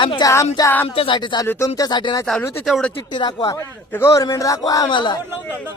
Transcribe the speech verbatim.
आमच्या आमच्या आमच्यासाठी चालू, तुमच्यासाठी नाही चालू. ते तेवढं चिठ्ठी दाखवा, ते गव्हर्नमेंट दाखवा आम्हाला.